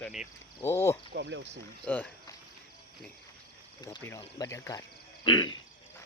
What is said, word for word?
ตอร์เน็ตโอ้ความเร็วสูงเออนี่ครับพี่น้องบรรยากาศ